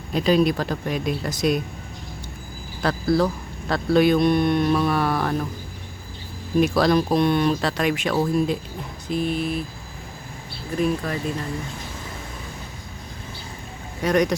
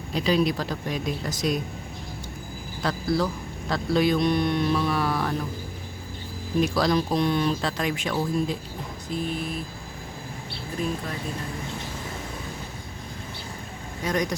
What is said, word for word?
Ito hindi pa to pwede kasi tatlo. Tatlo yung mga ano. Hindi ko alam kung magta-thrive siya o hindi. Si green cardinal. Pero ito